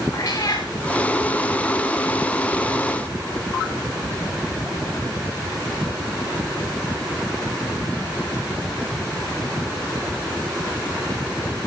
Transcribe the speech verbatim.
(no speech)